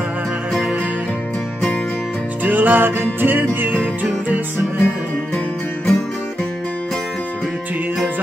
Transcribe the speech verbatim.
Still I continue to listen.